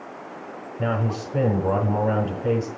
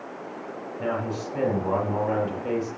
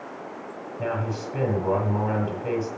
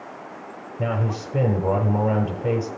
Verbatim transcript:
Now his spin brought him around to face